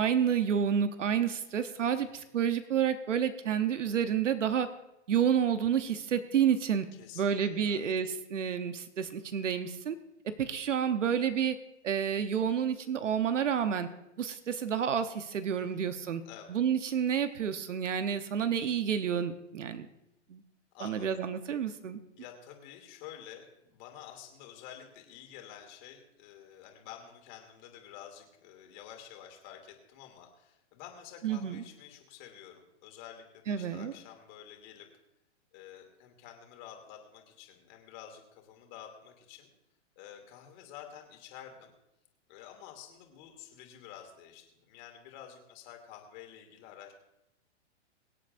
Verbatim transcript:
Aynı yoğunluk, aynı stres sadece psikolojik olarak, böyle, kendi üzerinde daha yoğun olduğunu hissettiğin için böyle bir, Kesinlikle. eee, s emm, stresin içindeymişsin. E, peki şu an böyle bir, eee, yoğunluğun içinde olmana rağmen bu stresi daha az hissediyorum diyorsun. Evet. Bunun için ne yapıyorsun? Yani sana ne iyi geliyor? Yani bana biraz Anladım. anlatır mısın? Ya, tabii, şöyle, bana aslında özellikle iyi gelen şey, eee, hani, ben bunu kendimde de birazcık, eee, yavaş yavaş fark ettim ama ben mesela Hı kahve hı. içmeyi çok seviyorum. Özellikle de, işte, Evet. akşam böyle gelip, eee, hem kendimi rahatlatmak için hem birazcık kafamı dağıtmak için, eee, kahve zaten içerdim. Eee, ama aslında bu süreci biraz değiştirdim. Yani birazcık mesela kahveyle ilgili araş